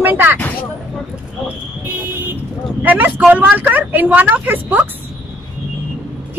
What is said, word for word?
Act. M S Golwalkar, in one of his books,